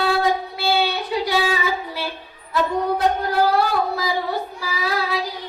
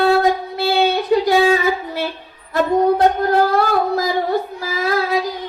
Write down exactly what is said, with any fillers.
में शुजाअत में अबू बकर उमर उस्मान